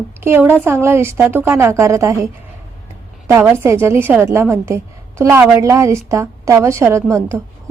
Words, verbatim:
की एवढा चांगला रिश्ता तू का नाकारत आहे? त्यावर सेजल ही शरदला म्हणते, तुला आवडला हा रिश्ता? त्यावर शरद म्हणतो,